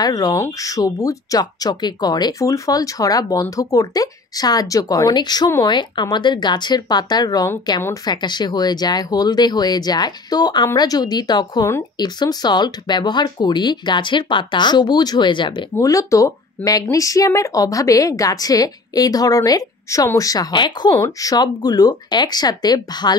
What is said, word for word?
তার রং সবুজ চকচকে করে, ফুল ফল ঝরা বন্ধ করতে সাহায্য করে। অনেক সময় আমাদের গাছের পাতার রং কেমন ফ্যাকাশে হয়ে যায়, হলদে হয়ে যায়, তো আমরা যদি তখন ইপসম সল্ট ব্যবহার করি গাছের পাতা সবুজ হয়ে যাবে। মূলত ম্যাগনেসিয়ামের অভাবে গাছে এই ধরনের সমস্যা হয়। এখন সবগুলো একসাথে ভালো